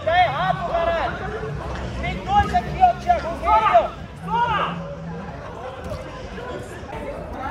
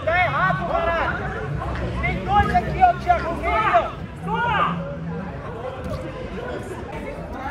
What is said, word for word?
Tá errado, caralho. Tem dois aqui, ó, Thiago. Fora! Fora!